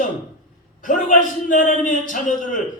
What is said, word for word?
거룩하신 하나님의 자녀들을